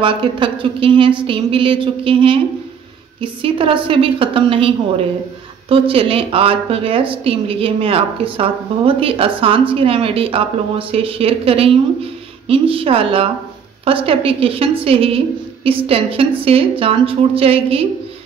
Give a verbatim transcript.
वाकई थक चुकी हैं, स्टीम भी ले चुके हैं, किसी तरह से भी ख़त्म नहीं हो रहे। तो चलें आज बगैर स्टीम लिए मैं आपके साथ बहुत ही आसान सी रेमेडी आप लोगों से शेयर कर रही हूँ। इंशाल्लाह फर्स्ट एप्लीकेशन से ही इस टेंशन से जान छूट जाएगी।